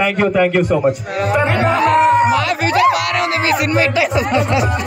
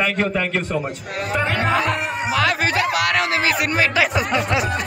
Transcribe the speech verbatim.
Thank you thank you so much.